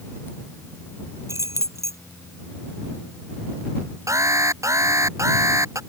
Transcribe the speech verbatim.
(no speech)